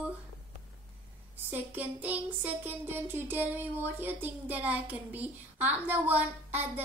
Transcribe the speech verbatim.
Second thing, second, don't you tell me what you think that I can be. I'm the one at the